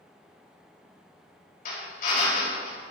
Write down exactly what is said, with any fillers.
(no speech)